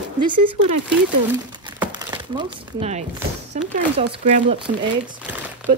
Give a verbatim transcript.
This is what I feed them most nights. Sometimes I'll scramble up some eggs, but